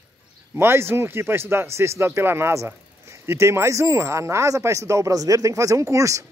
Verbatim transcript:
Mais um aqui para estudar, ser estudado pela NASA. E tem mais um. A NASA, para estudar o brasileiro, tem que fazer um curso.